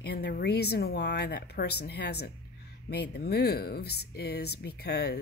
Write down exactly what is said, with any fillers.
And the reason why that person hasn't made the moves is because